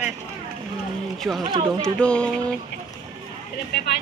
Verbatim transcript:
Hmm, jual tudung-tudung.